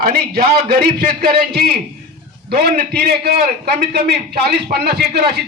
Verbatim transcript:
आणि ज्या गरीब शेतकऱ्यांची दोन तीन एकर कमीत कमी चाळीस पन्नास एकर अशी